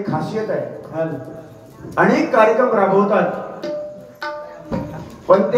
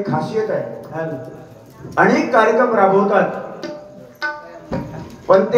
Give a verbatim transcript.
खासियत आहे. अनेक कार्यक्रम राबवतात पण ते